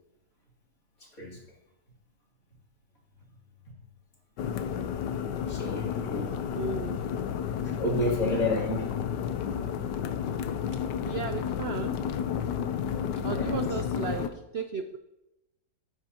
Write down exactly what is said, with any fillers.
It's crazy. So I'll go for another round. Yeah, we can. Or do you want us to like take a